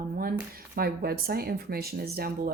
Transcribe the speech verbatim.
one. My website information is down below.